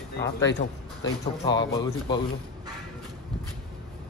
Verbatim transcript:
Đó, cây thục cây thục thò bự thì bự luôn.